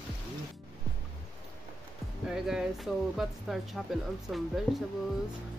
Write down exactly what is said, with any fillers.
Alright guys, so we're about to start chopping up some vegetables.